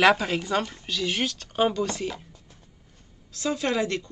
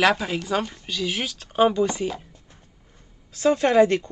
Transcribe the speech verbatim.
Là par exemple, j'ai juste embossé sans faire la découpe.